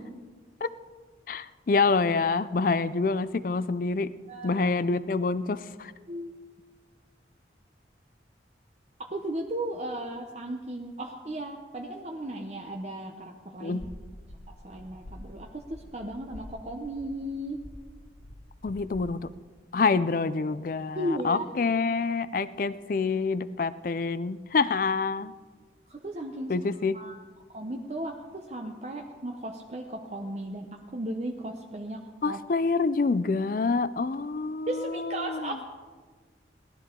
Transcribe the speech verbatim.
Iya loh ya, bahaya juga gak sih kalau sendiri? Bahaya duitnya boncos. Aku juga tuh eh, saking, oh iya, tadi kan kamu nanya ada karakter lain yang Hmm. kamu suka selain mereka berdua. Aku tuh suka banget sama Kokomi. Oh, ini tunggu, tunggu, tunggu. Hydro juga. Iya, Oke, I can see the pattern. aku tuh saking Lucu suka sih. sama Kokomi tuh, aku tuh sampai nge-cosplay Kokomi dan aku beli cosplaynya Koko. Cosplayer juga. Just because Oh. of